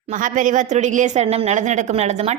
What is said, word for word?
மகாபெரிவா திருடிகளே சரணம். நல்லது நடக்கும், நல்லதுமா.